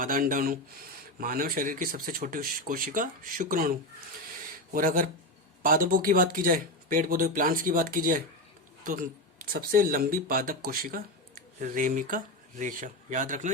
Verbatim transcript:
अंडाणु, मानव शरीर की सबसे छोटी कोशिका शुक्राणु। और अगर पादपों की बात की जाए, पेड़ पौधे प्लांट्स की बात की जाए, तो सबसे लंबी पादप कोशिका रेमिका रेशा। याद रखना।